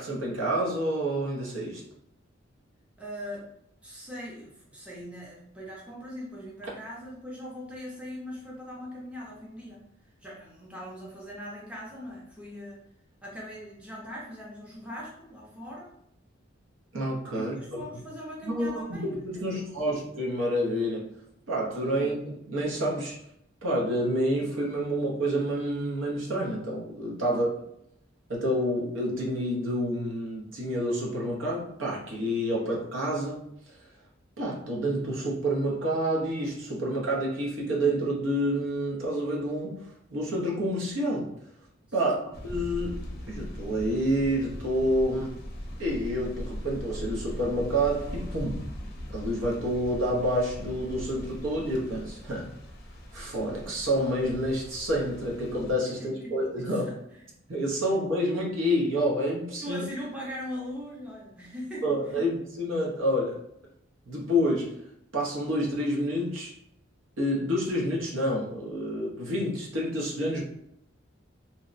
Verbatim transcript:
Sempre em casa ou ainda saíste? Uh, saí, saí né, para ir às compras e depois vim para casa, depois só voltei a sair, mas foi para dar uma caminhada ao fim do dia. Já não estávamos a fazer nada em casa, não é? Fui, uh, acabei de jantar, fizemos um churrasco lá fora Ok. e depois fomos fazer uma caminhada ao pé. Depois no churrasco, que maravilha. Pá, tu nem, nem sabes. Pá, de mim foi mesmo uma coisa mesmo, mesmo estranha. Então, eu estava. Então, eu tinha ido. hum, Tinha ido ao supermercado, pá, aqui ao pé de casa. Pá, estou dentro do supermercado e isto, o supermercado aqui fica dentro de. Estás a ver, do, do centro comercial. Sim. Pá, eh, já estou a ir, estou. E eu de repente estou a sair do supermercado e pum, a luz vai toda abaixo do, do centro todo e eu penso, fora que só mesmo neste centro é que acontece estas coisas. Ó. É só mesmo aqui, ó, é Tu assim impossível. não pagaram a luz, olha. Ó, é impressionante. Olha, depois passam dois três minutos, eh, dois, três minutos não, eh, vinte, trinta segundos,